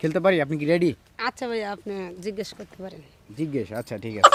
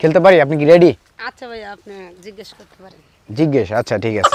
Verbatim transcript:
খেলতে পারি? আপনি কি রেডি? আচ্ছা ভাই, আপনি জিজ্ঞেস করতে পারেন। জিজ্ঞেস? আচ্ছা ঠিক আছে।